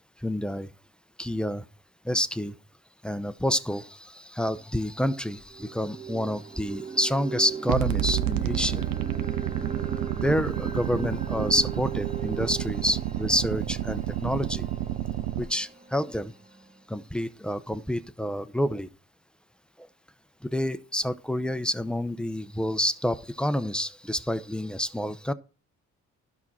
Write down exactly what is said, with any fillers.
Hyundai, Kia, S K, and uh, POSCO helped the country become one of the strongest economies in Asia. Their government uh, supported industries, research, and technology, which helped them complete, uh, compete uh, globally. Today, South Korea is among the world's top economies, despite being a small country.